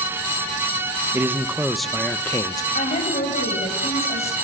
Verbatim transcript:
It is enclosed by arcades. I never noted that things are